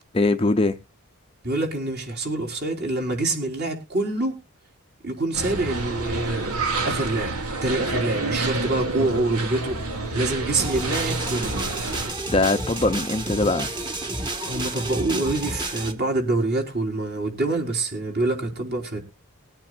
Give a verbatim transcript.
ايه بيقول ايه؟ بيقول لك ان مش هيحسبوا الاوفسايد الا لما جسم اللاعب كله يكون سابق ال- اخر لاعب، تاني اخر لاعب، مش شرط بقى كوعه وركبته، لازم جسم اللاعب كله. ده اتطبق من امتى ده بقى؟ هم طبقوه اوريدي في بعض الدوريات والم- والدول، بس بيقول لك هيطبق في